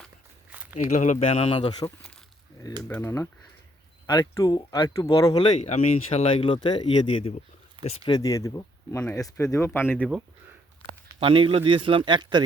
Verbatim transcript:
এগুলো হলো ব্যানানা দর্শক, এই যে ব্যানানা। আরেকটু আরেকটু বড় হলেই আমি ইনশাল্লাহ এগুলোতে ইয়ে দিয়ে দিব, স্প্রে দিয়ে দিব, মানে স্প্রে দিব, পানি দিব। পানিগুলো দিয়েছিলাম এক তারিখ